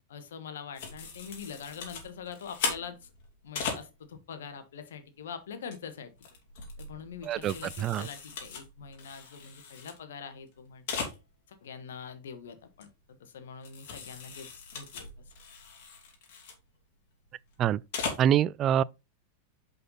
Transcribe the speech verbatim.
असं मला वाटलं आणि ते मी दिलं. कारण का नंतर सगळा तो आपल्यालाच म्हणजे असतो तो पगार आपल्यासाठी किंवा आपल्या खर्चासाठी. तर म्हणून मी विचार केला, बरोबर. की हां. चला ठीक आहे एक महिना जो म्हणजे पहिला पगार आहे तो म्हटलं सगळ्यांना देऊयात आपण. तर तसं म्हणून मी सगळ्यांना गिफ्ट्स दिले असं. छान आणि अ